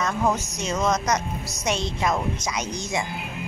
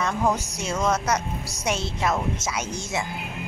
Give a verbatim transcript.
好少啊，得四嚿仔咋。